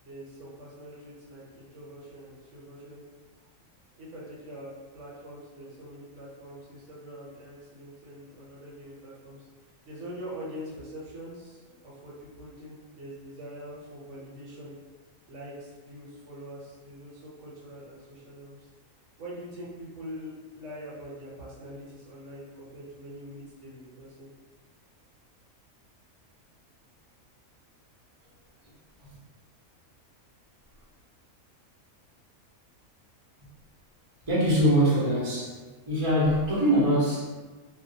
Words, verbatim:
They surpass countries like introversion and extroversion. If I take uh, platforms, there's so many platforms, Instagram, X, LinkedIn, and other new platforms. There's all your audience perceptions of what people think. There's desire for validation, likes, views, followers. There's also cultural and social norms. Why do you think people lie about their personalities online compared to when you meet them in person? Thank you so much for that. If you are talking about